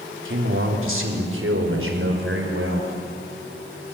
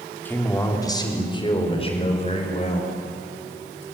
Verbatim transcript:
Came along to see you killed, as you know very well.